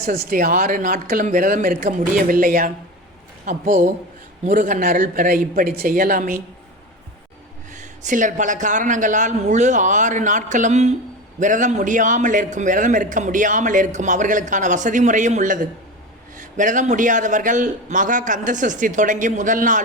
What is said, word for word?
சஷ்டி ஆறு நாட்களும் விரதம் இருக்க முடியவில்லையா? அப்போது முருகன் அருள் பெற இப்படி செய்யலாமே. சிலர் பல காரணங்களால் முழு ஆறு நாட்களும் விரதம் முடியாமல் இருக்கும் விரதம் இருக்க முடியாமல் இருக்கும் அவர்களுக்கான வசதி முறையும் உள்ளது. விரதம் முடியாதவர்கள் மகா கந்த சஷ்டி தொடங்கி முதல் நாள்